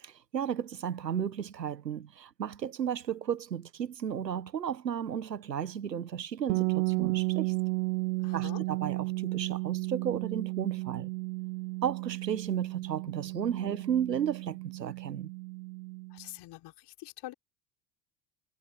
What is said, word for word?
Ja, da gibt es ein paar Möglichkeiten. Mach dir zum Beispiel kurz Notizen oder Tonaufnahmen und vergleiche, wie du in verschiedenen Situationen sprichst. Achte Aha. dabei auf typische Ausdrücke oder den Tonfall. Auch Gespräche mit vertrauten Personen helfen, blinde Flecken zu erkennen. Ah, das sind ja mal richtig tolle